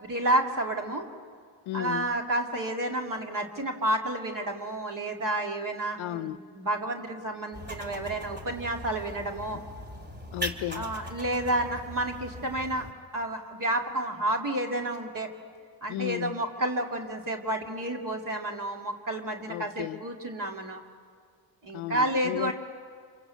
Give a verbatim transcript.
Relax అవ్వడము. హ్మ్. ఆహ్, కాస్త ఏదైనా మనకి నచ్చిన పాటలు వినడము, లేదా ఏవైనా అవును. భగవంతుడికి సంబంధించినవి ఎవరైనా ఉపన్యాసాలు వినడము, ఓకే. ఆహ్, లేదా న మనకిష్టమైన ఆహ్, వ్యాపకం హాబీ ఏదైనా ఉంటే, అంటే హ్మ్. ఏదో మొక్కల్లో కొంచెం సేపు వాటికి నీళ్లు పోసామనో, మొక్కల మధ్యన ఓకే. కాసేపు కూర్చున్నామనో, ఇంకా అవును. లేదు నిజం. అన్